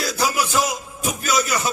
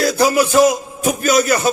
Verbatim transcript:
담아서 투표하게 하고